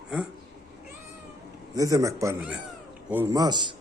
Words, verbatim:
Ha? Ne demek bana ne? Olmaz.